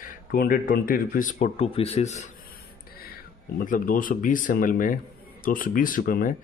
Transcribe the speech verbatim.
two hundred twenty rupees for two pieces, मतलब दो सौ बीस एम एल में दो सौ बीस रुपये में